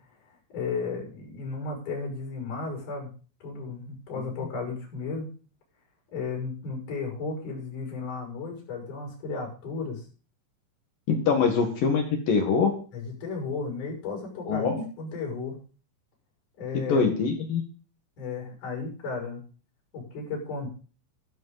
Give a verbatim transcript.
É, e numa terra dizimada, sabe? Tudo pós-apocalíptico mesmo. É, no terror que eles vivem lá à noite, cara, tem umas criaturas. Então, mas o filme é de terror? É de terror, meio pós-apocalíptico Ó, com terror. que doideira, hein? Aí, cara, o que que acontece?